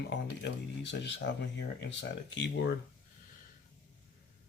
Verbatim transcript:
On the L E Ds, I just have them here inside the keyboard.